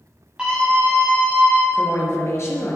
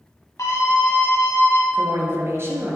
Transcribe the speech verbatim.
For more information on